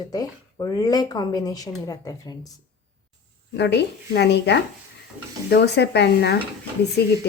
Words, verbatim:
ಜೊತೆ ಒಳ್ಳೆ ಕಾಂಬಿನೇಷನ್ ಇರುತ್ತೆ ಫ್ರೆಂಡ್ಸ್. ನೋಡಿ, ನಾನೀಗ ದೋಸೆ ಪ್ಯಾನ್ನ ಬಿಸಿಗಿಟ್ಟು